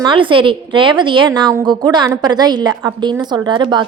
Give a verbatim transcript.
ஆனாலும் சரி ரேவதியை நான் உங்கள் கூட அனுப்புகிறதா இல்லை அப்படின்னு சொல்கிறாரு பாக்கி.